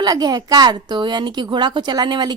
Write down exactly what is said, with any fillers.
लगे है कार, तो यानी कि घोड़ा को चलाने वाली